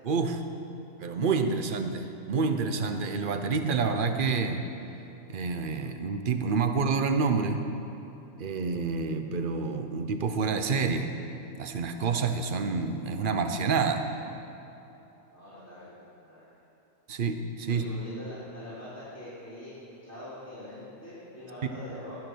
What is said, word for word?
Uf, pero muy interesante, muy interesante. El baterista, la verdad que eh, un tipo, no me acuerdo ahora el nombre, eh, pero un tipo fuera de serie. Hace unas cosas que son, es una marcianada. Sí, sí, Incluyendo a, la- a las bandas que, que hayas escuchado últimamente, hay una banda sí. de rock